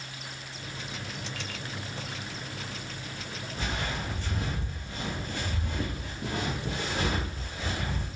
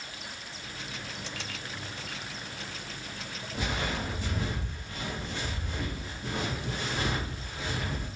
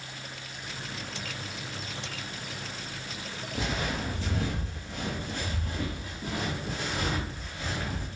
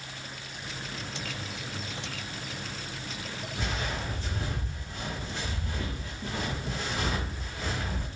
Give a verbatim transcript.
(no speech)